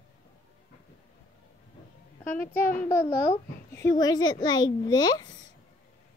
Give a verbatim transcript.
Comment down below if he wears it like this